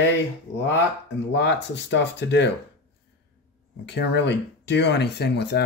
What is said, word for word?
A lot and lots of stuff to do. We can't really do anything without